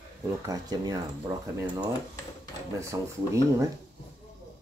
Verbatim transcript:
Vou colocar aqui a minha broca menor. Começar um furinho, né?